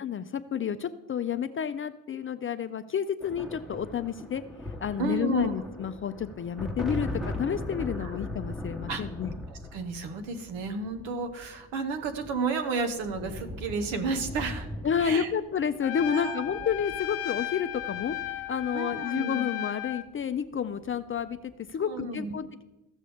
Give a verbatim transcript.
なんだろう、サプリをちょっとやめたいなっていうのであれば、休日にちょっとお試しで、あの、う寝る前のんうん。スマホをちょっとやめてみるとか、試してみるのもいいかもしれませあ、んね。確かにそうですね。本当、あ、なんかちょっとモヤモヤしたのがすっきりしました。ああ、良かったです。でもなんかほんとにすごくお昼とかも、あうの、じゅうごん。ふんも歩いて、日光もちゃんと浴びてて、すごくうん。健康的